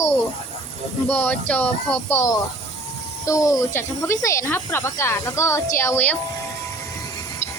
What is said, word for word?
บจพปตู้จัดเฉพาะพิเศษนะครับปรับอากาศแล้วก็ จี อาร์ วี เอฟ